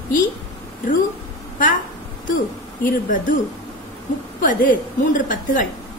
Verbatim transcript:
இ ரு ப து இருபது. முப்பது மூன்று பத்துகள்.